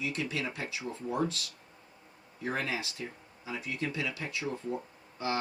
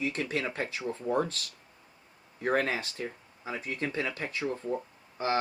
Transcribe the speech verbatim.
you can paint a picture with words, you're in S tier. And if you can paint a picture with uh,